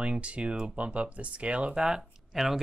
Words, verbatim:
going to bump up the scale of that, and I'm